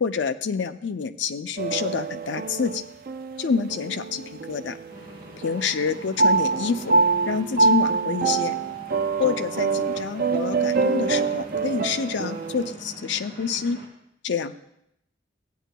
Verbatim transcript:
或者尽量避免情绪受到很大刺激，就能减少鸡皮疙瘩。平时多穿点衣服，让自己暖和一些，或者在紧张和感动的时候，可以试着做几次深呼吸，这样